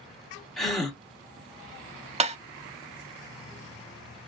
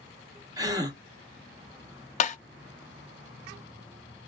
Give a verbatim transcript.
(no speech)